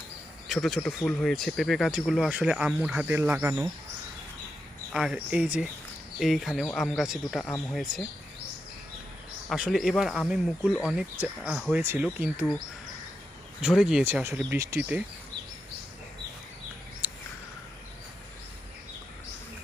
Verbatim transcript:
ছোট ছোট ফুল হয়েছে। পেঁপে গাছগুলো আসলে আম্মুর হাতের লাগানো। আর এই যে এইখানেও আম গাছে দুটো আম হয়েছে। আসলে এবার আমে মুকুল অনেক হয়েছিল কিন্তু ঝরে গিয়েছে আসলে বৃষ্টিতে।